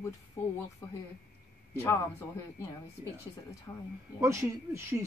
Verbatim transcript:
would fall for her charms yeah. or her, you know, her speeches yeah. at the time. Yeah. Well, she she